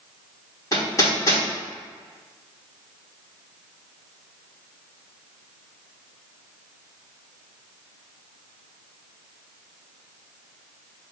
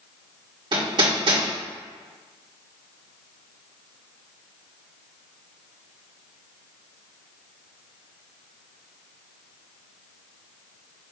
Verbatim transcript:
(no speech)